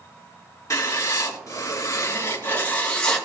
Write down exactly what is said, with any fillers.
(no speech)